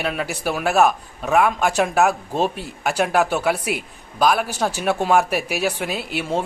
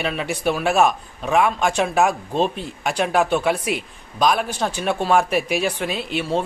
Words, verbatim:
నటిస్తూ ఉండగా రామ్ అచంట, గోపి అచంటతో కలిసి బాలకృష్ణ చిన్న కుమార్తె తేజస్విని ఈ మూవీ